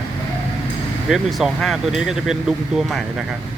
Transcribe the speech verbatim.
เวฟหนึ่งสองห้าตัวนี้ก็จะเป็นดุมตัวใหม่นะครับ